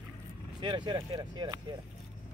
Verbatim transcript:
Cierra, cierra, cierra, cierra, cierra.